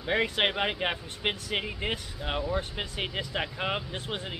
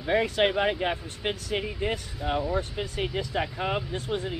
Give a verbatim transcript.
Very excited about it. Got it from Spin City Disc uh, or spin city disc dot com. This was an